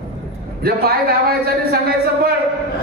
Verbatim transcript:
जे पाय दाबायचं आणि सांगायचं पण